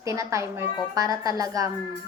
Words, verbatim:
tina-timer ko para talagang